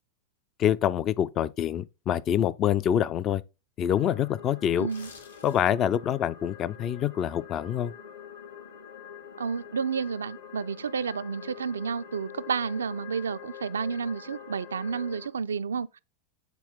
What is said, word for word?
Kiểu, trong một cái cuộc trò chuyện mà chỉ một bên chủ động thôi thì đúng là rất là khó chịu. Ừm. Có phải là lúc đó bạn cũng cảm thấy rất là hụt hẫng hông? Ờ, đương nhiên rồi bạn. Bởi vì trước đây là bọn mình chơi thân với nhau từ cấp ba đến giờ mà bây giờ cũng phải bao nhiêu năm rồi chứ, bảy tám năm rồi chứ còn gì, đúng không?